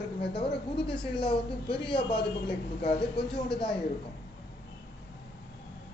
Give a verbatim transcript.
இருக்குமே தவிர குரு திசையில் வந்து பெரிய பாதிப்புகளை கொடுக்காது, கொஞ்சோண்டு தான் இருக்கும்.